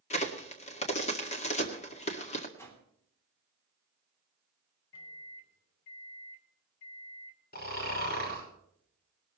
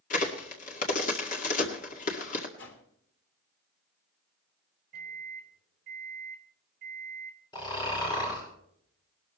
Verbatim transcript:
(no speech)